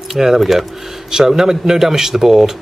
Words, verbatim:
Yeah, there we go. So no, no damage to the board.